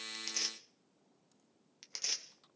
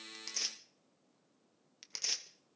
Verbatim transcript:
(no speech)